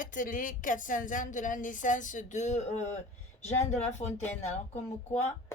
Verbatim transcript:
les quatre cents ans de la naissance de euh, Jean de La Fontaine. Alors comme quoi